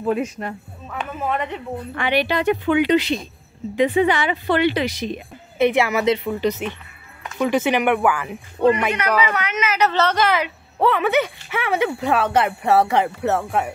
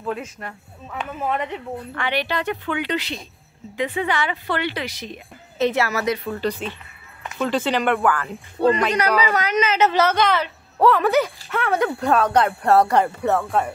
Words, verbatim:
বলিস না, আমার মহারাজের বন্ধু। আর এটা হচ্ছে ফুলটুসি, দিস ইজ আওয়ার ফুলটুসি। এই যে আমাদের ফুলটুসি, ফুলটুসি নাম্বার ওয়ান। ও মাই গড, নাম্বার ওয়ান না, এটা ব্লগার। ও আমাদের, হ্যাঁ আমাদের ব্লগার ব্লগার ব্লগার